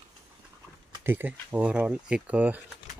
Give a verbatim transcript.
ठीक है। ओवरऑल एक